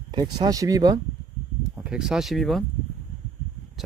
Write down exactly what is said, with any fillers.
백사십이 번 백사십이 번